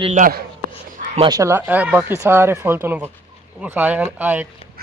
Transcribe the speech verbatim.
माशाल्लाह बाकी सारे फुल तुहानू विखाए हैं। आ एक